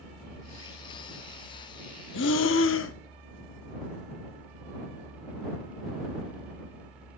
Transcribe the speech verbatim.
(no speech)